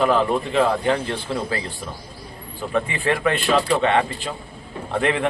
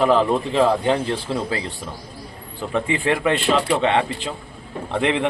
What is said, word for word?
చాలా లోతుగా అధ్యయనం చేసుకుని ఉపయోగిస్తున్నాం. సో ప్రతి ఫేర్ ప్రైస్ షాప్కి ఒక యాప్ ఇచ్చాం. అదేవిధంగా